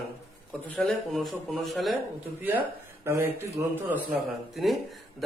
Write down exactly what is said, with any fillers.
কত সালে? পনেরোশো পনেরো সালে উতোপিয়া নামে একটি গ্রন্থ রচনা করেন তিনি।